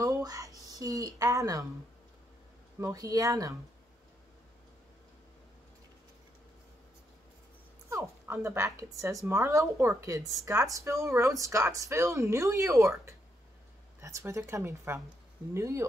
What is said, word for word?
Mohianum. Mohianum. Oh, on the back it says Marlowe Orchid, Scottsville Road, Scottsville, New York. That's where they're coming from, New York.